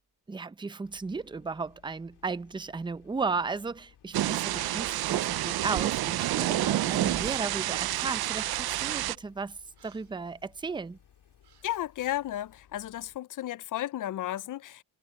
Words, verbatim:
Ja, wie funktioniert überhaupt ein eigentlich eine Uhr? Also, ich weiß ja, du kennst dich ja gut aus und ich würde gerne viel mehr darüber erfahren. Vielleicht kannst du mir bitte was darüber erzählen? Ja, gerne. Also das funktioniert folgendermaßen.